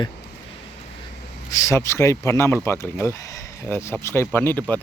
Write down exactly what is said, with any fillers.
subscribe பண்ணாமல் பார்க்குறீங்க, subscribe பண்ணிவிட்டு பார்த்து